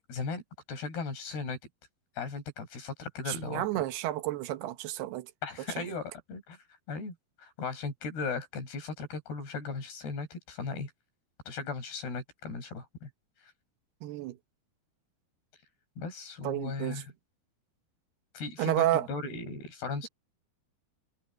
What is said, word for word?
زمان كنت بشجع مانشستر يونايتد. عارف انت كان في فتره كده اللي يا هو. عم الشعب كله بيشجع مانشستر يونايتد، بتشجع. ايوه، ايوه. وعشان كده كان في فتره كده كله بيشجع مانشستر يونايتد، فانا ايه كنت بشجع مانشستر يونايتد كمان شبههم يعني. مم. بس طيب وفي ماشي. في انا برضه بقى الدوري الفرنسي.